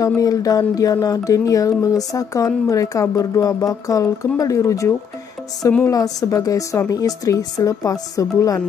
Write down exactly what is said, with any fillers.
Kamil dan Diana Daniel mengesahkan mereka berdua bakal kembali rujuk semula sebagai suami istri selepas sebulan